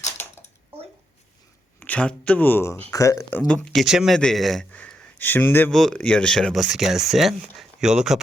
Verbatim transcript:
Çarptı bu. Ka- bu geçemedi. Şimdi bu yarış arabası gelsin. Yolu kapat.